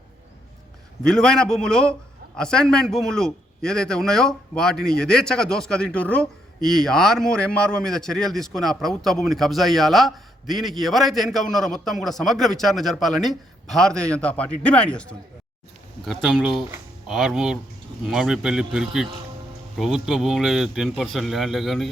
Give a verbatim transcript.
విలువైన భూములు, అసైన్మెంట్ భూములు ఏదైతే ఉన్నాయో వాటిని యథేచ్ఛగా దోసుకదింటుర్రు. ఈ ఆర్మూర్ ఎంఆర్ఓ మీద చర్యలు తీసుకుని ఆ ప్రభుత్వ భూమిని కబ్జా చేయాలా. దీనికి ఎవరైతే వెనుక ఉన్నారో మొత్తం కూడా సమగ్ర విచారణ జరపాలని భారతీయ జనతా పార్టీ డిమాండ్ చేస్తుంది. గతంలో ఆర్మూర్ మామిడిపల్లి పెరికిట్ ప్రభుత్వ భూములు టెన్ పర్సెంట్ ల్యాండ్లే కానీ